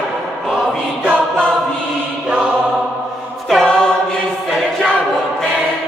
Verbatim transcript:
Powito, powito, w tobie serca